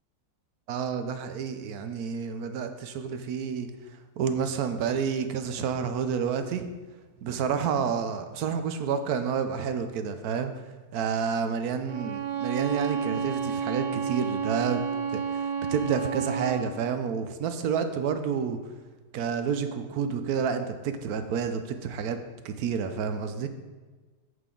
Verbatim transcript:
اه، ده حقيقي. يعني بدأت شغل فيه، قول مثلا بقالي كذا شهر اهو دلوقتي. بصراحة بصراحة ما كنتش متوقع ان هو يبقى حلو كده، فاهم؟ آه مليان مليان يعني كرياتيفيتي في حاجات كتير. ده بت- بتبدع في كذا حاجة، فاهم؟ وفي نفس الوقت برضو كلوجيك وكود وكده، لا انت بتكتب اكواد وبتكتب حاجات كتيرة، فاهم قصدي؟